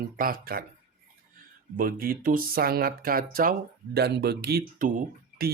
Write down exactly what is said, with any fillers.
begitu sangat kacau dan begitu